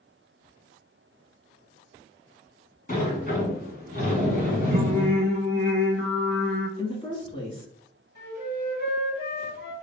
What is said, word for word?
in the first place.